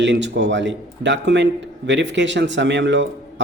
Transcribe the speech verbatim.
చెల్లించుకోవాలి. Document verification సమయంలో